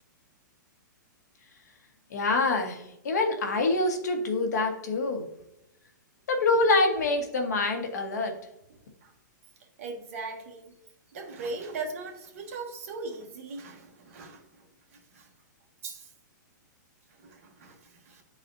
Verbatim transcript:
Yeah, even I used to do that too. The blue light makes the mind alert. Exactly. The brain does not switch off so easily.